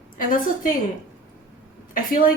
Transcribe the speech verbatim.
And that's the thing. I feel like